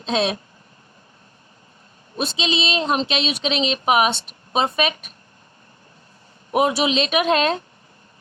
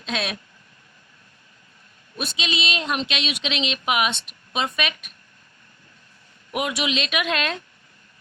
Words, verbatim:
है, उसके लिए हम क्या यूज करेंगे, पास्ट परफेक्ट। और जो लेटर है